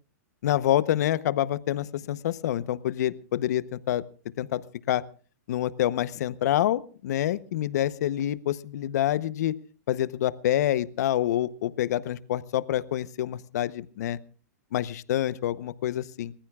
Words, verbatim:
Na volta, né, acabava tendo essa sensação, então podia poderia tentar ter tentado ficar num hotel mais central, né, que me desse ali possibilidade de fazer tudo a pé e tal, ou ou pegar transporte só para conhecer uma cidade, né, mais distante ou alguma coisa assim.